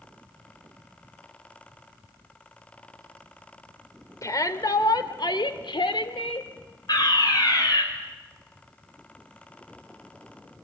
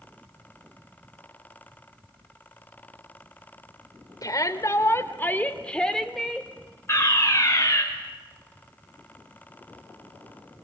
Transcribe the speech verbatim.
Ten dollars? Are you kidding me?